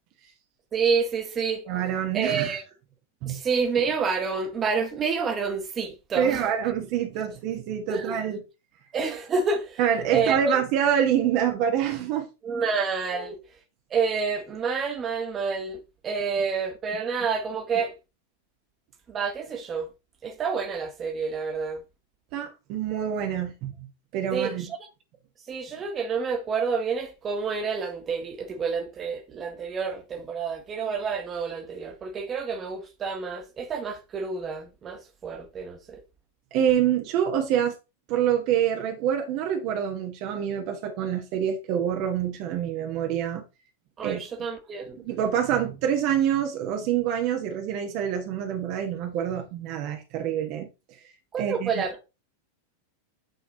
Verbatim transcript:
Sí, sí, sí. De varón. Eh, sí, medio varón, varón, medio varoncito. Medio varoncito, sí, sí, total. A ver, está eh, demasiado linda para... Mal. Eh, mal, mal, mal. Eh, pero nada, como que... Va, qué sé yo. Está buena la serie, la verdad. Está muy buena. Pero sí, mal. Yo, sí, yo lo que no me acuerdo bien es cómo era la, anteri tipo, la, ante la anterior temporada. Quiero verla de nuevo la anterior, porque creo que me gusta más. Esta es más cruda, más fuerte, no sé. Eh, yo, o sea, por lo que recuerdo, no recuerdo mucho. A mí me pasa con las series que borro mucho de mi memoria. Ay, eh, yo también. Tipo, pasan tres años o cinco años y recién ahí sale la segunda temporada y no me acuerdo nada. Es terrible. ¿Cuándo eh, fue la...?